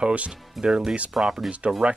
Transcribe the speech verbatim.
post their lease properties directly